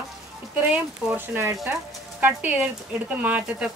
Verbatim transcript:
ഇത്രയും പോർഷനായിട്ട് കട്ട് ചെയ്ത് എടുത്ത് മാറ്റത്തെ